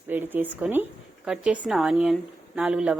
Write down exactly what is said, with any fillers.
వేడి చేసుకొని కట్ చేసిన ఆనియన్, నాలుగు లవంగాలు